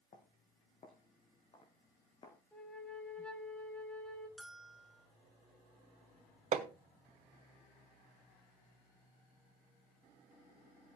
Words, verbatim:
(no speech)